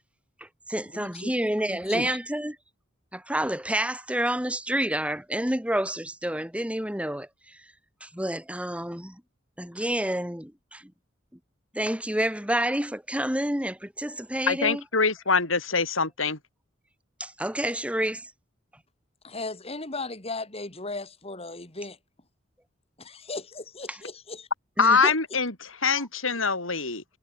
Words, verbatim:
since I'm here in Atlanta, I probably passed her on the street or in the grocery store and didn't even know it. But um, again, thank you everybody for coming and participating. I think Sharice wanted to say something. Okay, Sharice. Has anybody got their dress for the event? I'm intentionally